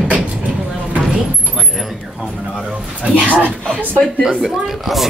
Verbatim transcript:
Save a little money. It's like yeah. having your home in auto. Yeah, but this one,